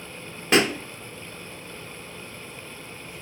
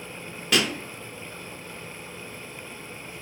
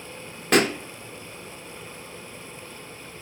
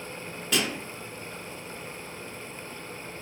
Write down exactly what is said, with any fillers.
(no speech)